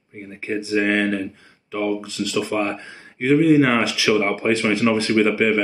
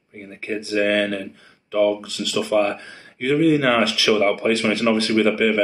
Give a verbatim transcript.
bringing the kids in and dogs and stuff like that. It was a really nice, chilled out place, and obviously with a bit of